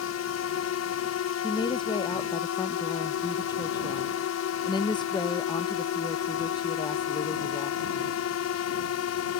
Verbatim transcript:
He made his way out by the front door and through the churchyard, and in this way onto the field through which he had asked Lily to walk with him.